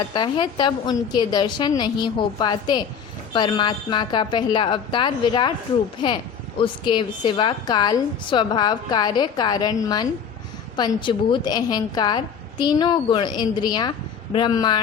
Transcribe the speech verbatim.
आता है तब उनके दर्शन नहीं हो पाते। परमात्मा का पहला अवतार विराट रूप है। उसके सिवा काल, स्वभाव, कार्य, कारण, मन, पंचभूत, अहंकार, तीनों गुण, इंद्रियां, ब्रह्मांड